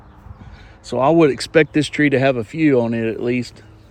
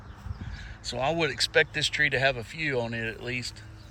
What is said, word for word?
So I would expect this tree to have a few on it at least.